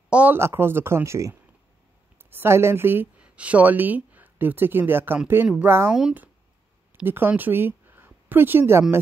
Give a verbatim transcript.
all across the country. Silently, surely, they've taken their campaign round the country, preaching their message